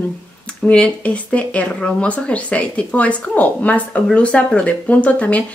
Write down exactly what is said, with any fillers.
Miren este hermoso jersey, tipo es como más blusa pero de punto también.